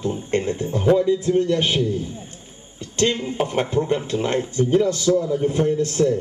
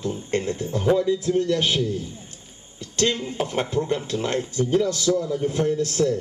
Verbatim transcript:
done anything. The theme of my program tonight